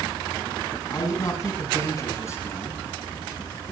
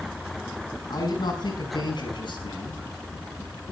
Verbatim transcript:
I did not think of danger this time.